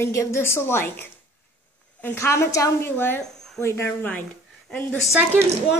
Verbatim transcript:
and give this a like. And comment down below. Wait, never mind. And the second one.